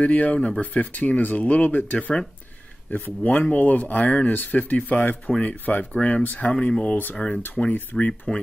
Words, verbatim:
Video number fifteen is a little bit different. If one mole of iron is fifty-five point eight five grams, how many moles are in twenty-three point